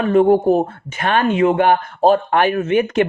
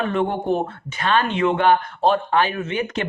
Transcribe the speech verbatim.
लोगों को ध्यान, योगा और आयुर्वेद के